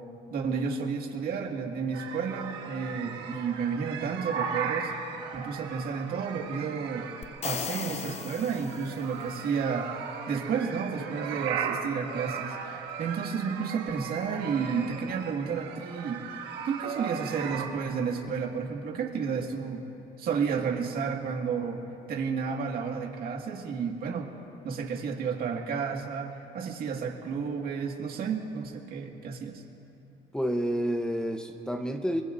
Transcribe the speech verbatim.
donde yo solía estudiar, en, en mi escuela, eh, y me vinieron tantos recuerdos. Me puse a pensar en todo lo que yo pasé en esa escuela, incluso lo que hacía después, ¿no? Después de asistir a clases. Entonces me puse a pensar y te quería preguntar a ti, ¿tú qué solías hacer después de la escuela? Por ejemplo, ¿qué actividades tú solías realizar cuando terminaba la hora de clases? Y bueno, no sé qué hacías, te ibas para la casa, asistías a clubes, no sé, no sé qué, qué hacías. Pues también te digo.